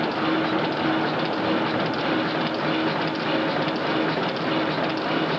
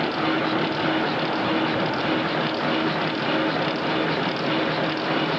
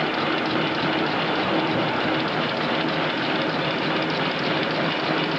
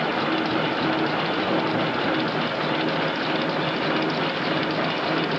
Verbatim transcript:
(no speech)